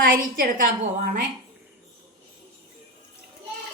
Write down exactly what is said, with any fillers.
അരിച്ചെടുക്കാൻ പോവാണേ.